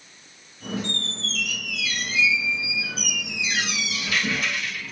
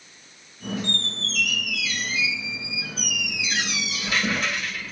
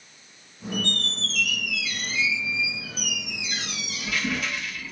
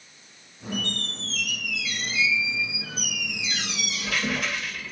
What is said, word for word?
(no speech)